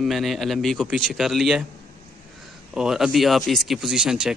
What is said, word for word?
मैंने L M B को पीछे कर लिया है और अभी आप इसकी पोजीशन चेक